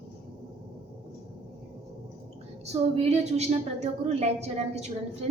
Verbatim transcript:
So video చూసిన ప్రతి ఒక్కరూ లైక్ చేయడానికి చూడండి ఫ్రెండ్స్.